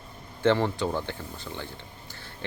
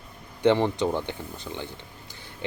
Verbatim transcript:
তেমন চওড়া দেখেন মাশাআল্লাহ। যেটা